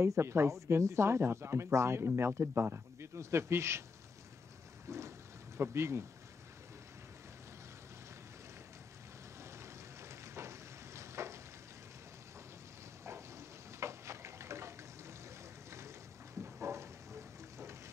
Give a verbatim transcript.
are placed skin side up and fried in melted butter. Und wird uns der Fisch verbiegen.